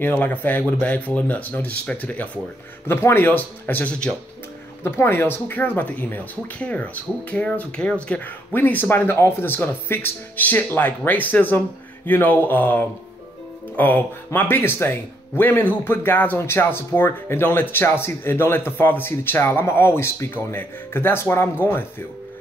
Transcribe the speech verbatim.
You know, like a fag with a bag full of nuts. No disrespect to the F word. But the point is, that's just a joke. But the point is, who cares about the emails? Who cares? Who cares? Who cares? Who cares? We need somebody in the office that's going to fix shit like racism. You know, um, uh, my biggest thing, women who put guys on child support and don't let the child see, and don't let the father see the child. I'm going to always speak on that because that's what I'm going through.